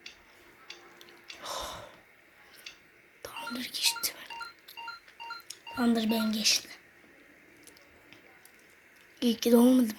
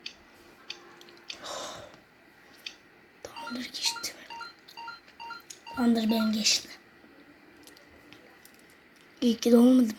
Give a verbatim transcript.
Tamamdır, geçti. Tamamdır, benim geçti. İyi ki doğmadım.